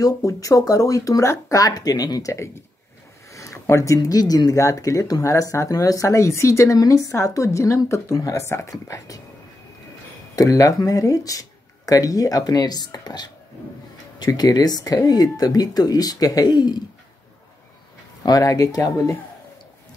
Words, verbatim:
जो कुछ करो ये तुम्हारा काट के नहीं जाएगी और जिंदगी जिंदगात के लिए तुम्हारा साथ निभाएगा। साला इसी जन्म में नहीं सातों जन्म तक तुम्हारा साथ निभाएगी। तो लव मैरिज करिए अपने रिस्क पर, क्योंकि रिस्क है तभी तो इश्क है। और आगे क्या बोले।